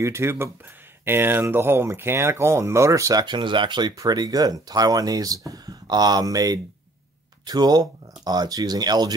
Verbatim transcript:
YouTube, and the whole mechanical and motor section is actually pretty good. Taiwanese uh, made tool. Uh, it's using L G